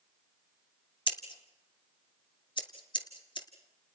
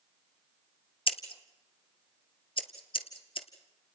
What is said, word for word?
(no speech)